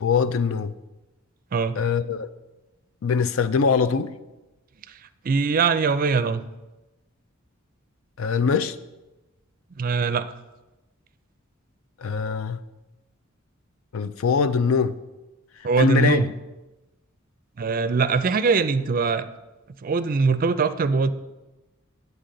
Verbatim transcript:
واضح انه اه. آه بنستخدمه على طول. يعني يوميا اه. آه المشط. آه، لا. آه في وضع النوم. في اوض المراية. النوم. آه لا، في حاجة يعني تبقى في اوض مرتبطة اكتر بأوض.